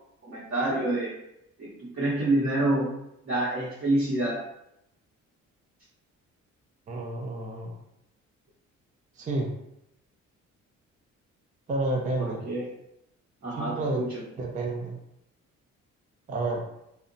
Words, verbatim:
comentario de, de ¿tú crees que el dinero da, es felicidad? Mm, sí, pero depende. Porque, ajá, te Siempre escucho. depende. A ver.